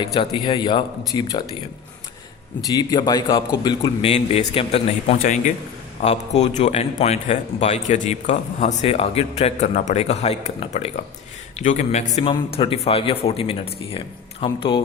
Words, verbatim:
Bike जाती है या जीप जाती है। जीप या बाइक आपको बिल्कुल मेन बेस कैंप तक नहीं पहुंचाएंगे, आपको जो एंड पॉइंट है बाइक या जीप का वहाँ से आगे ट्रैक करना पड़ेगा, हाइक करना पड़ेगा, जो कि मैक्सिमम पैंतीस या चालीस मिनट्स की है। हम तो